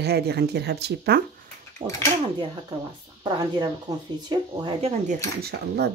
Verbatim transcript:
هذه غنديرها بتي بان والاخرى غنديرها كرواسون، الاخرى غنديرها بالكونفيتور وهذه غنديرها ان شاء الله